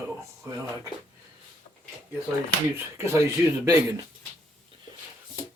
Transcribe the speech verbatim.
Oh, well, I guess I just use, guess I just use the big one.